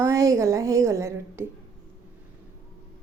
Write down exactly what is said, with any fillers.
ହେଇଗଲା ହେଇଗଲା ରୁଟି।